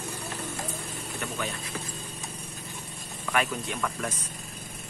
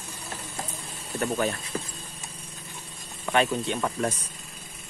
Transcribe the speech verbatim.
Kita buka ya. Pakai kunci empat belas.